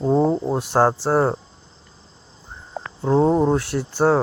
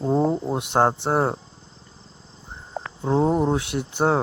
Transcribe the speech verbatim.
ऊ ऊसाचं, ऋ ऋषीचं,